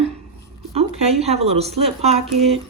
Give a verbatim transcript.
Okay, you have a little slip pocket.